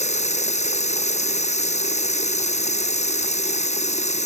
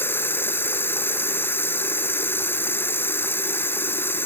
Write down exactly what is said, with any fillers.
(no speech)